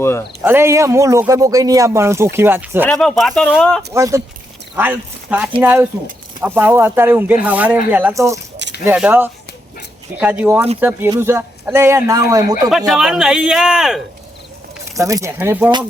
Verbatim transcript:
અલે અહીંયા હું લોકો બોકઈ નહીં આપવાનો ચોખ્ખી વાત છે. અરે ભાઈ વાતો રો ઓય તો હાલ થાકીને આવ્યો છું. આ પાહો અત્યારે ઊંઘે સવારે વહેલા તો લેડો શિખાજી ઓમ છે પેલું છે. અલે યાર ના હોય હું તો જવાનું નહીં યાર. તમે ઠેકાણે પણ